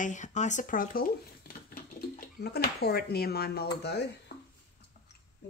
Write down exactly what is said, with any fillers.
isopropyl. I'm not going to pour it near my mould though.